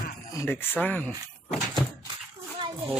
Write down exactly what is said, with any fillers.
เด็กสร้างโอ้